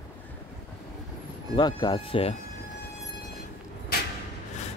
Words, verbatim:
Vakace.